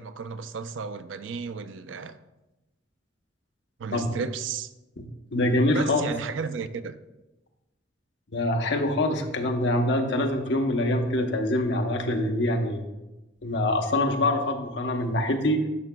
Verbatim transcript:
المكرونه بالصلصه والبانيه وال... طب والستريبس. ده جميل بس يعني خالص. حاجات زي كده. ده حلو خالص الكلام ده يا عم، ده انت لازم في يوم من الايام كده تعزمني على اكله زي دي يعني. ما- اصلا انا مش بعرف اطبخ انا من ناحيتي.